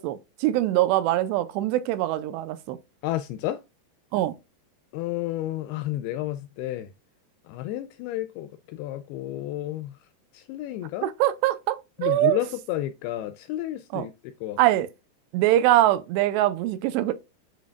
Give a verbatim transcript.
지금 너가 말해서 검색해봐가지고 알았어. 아 진짜? 어. 어, 아 근데 내가 봤을 때 아르헨티나일 것 같기도 하고 칠레인가? 근데 몰랐었다니까 칠레일 수도 어. 있을 것 같고. 아니, 내가, 내가 무식해서 그래.